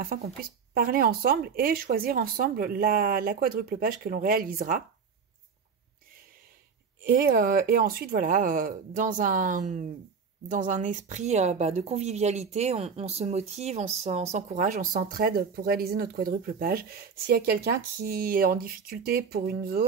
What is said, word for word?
afin qu'on puisse parler ensemble et choisir ensemble la, la quadruple page que l'on réalisera. Et, euh, et ensuite, voilà, euh, dans un, dans un esprit euh, bah, de convivialité, on, on se motive, on s'encourage, on s'entraide pour réaliser notre quadruple page. S'il y a quelqu'un qui est en difficulté pour une zone,